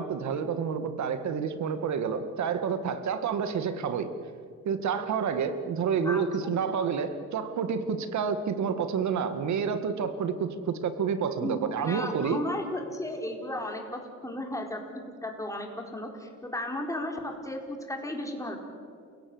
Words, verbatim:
তো ঝালের কথা মনে পড়তো, আরেকটা জিনিস মনে পড়ে গেল, চায়ের কথা থাক, চা তো আমরা শেষে খাবোই, কিন্তু চা খাওয়ার আগে ধরো এগুলো কিছু আচ্ছা। না পাওয়া গেলে চটপটি ফুচকা কি তোমার পছন্দ না? মেয়েরা তো চটপটি কুচ- ফুচকা খুবই পছন্দ করে, আমিও হ্যাঁ, করি। আমার হচ্ছে এগুলো অনেক পছন্দ। হ্যাঁ, চটপটি ফুচকা তো অনেক পছন্দ। তো তার মধ্যে আমার সবচেয়ে ফুচকাটাই বেশি ভালো